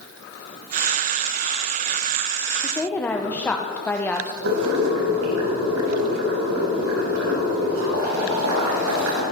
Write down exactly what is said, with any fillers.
To say that I was shocked by the obstacle would be